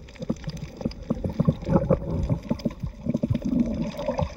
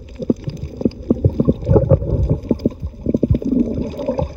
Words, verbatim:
(no speech)